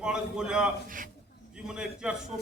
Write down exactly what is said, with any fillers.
बाळक बोल्या जी म्हणे चारशे